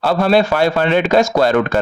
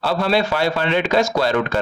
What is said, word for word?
अब हमें पाँच सौ का स्क्वायर रूट करना